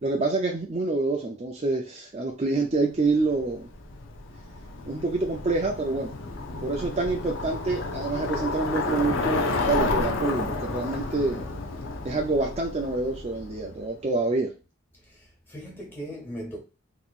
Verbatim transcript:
Lo que pasa es que es muy novedosa, entonces a los clientes hay que irlo un poquito compleja, pero bueno, por eso es tan importante además de presentar un buen producto al público, porque realmente es algo bastante novedoso hoy en día, todavía. Fíjate que me tocó